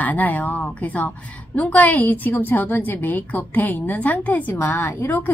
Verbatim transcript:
않아요. 그래서 눈가에 이 지금 저도 이제 메이크업 돼 있는 상태지만 이렇게